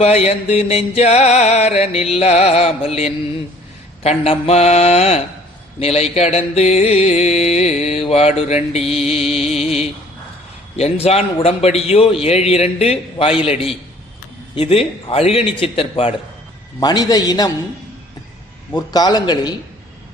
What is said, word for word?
பயந்து நெஞ்சார நில்லாமல் என் கண்ணம்மா நிலை கடந்து வாடுரண்டி. என்சான் உடம்படியோ ஏழிரண்டு வாயிலடி. இது அழுகணி சித்தர் பாடல். மனித இனம் முற்காலங்களில்